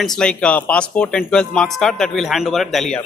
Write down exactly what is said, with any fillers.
It's like uh, passport and twelfth marks card that we'll hand over at Delhi Airport.